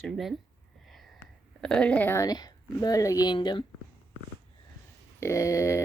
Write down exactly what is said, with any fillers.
beni. Öyle yani. Böyle giyindim. Ee,